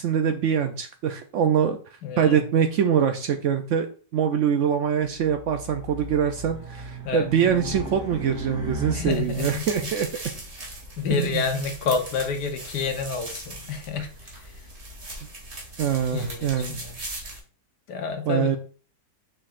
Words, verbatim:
ikisinde de bir yan çıktı. Onu evet. kaydetmeye kim uğraşacak yani? Te, mobil uygulamaya şey yaparsan, kodu girersen evet. bir yan için kod mu gireceğim gözünü seveyim. Bir yanlık kodları gir, iki yenin olsun. ha, yani. Ya, tabii.